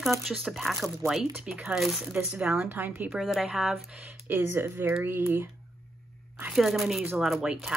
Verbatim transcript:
up just a pack of white because this Valentine paper that I have is very, I feel like I'm going to use a lot of white tab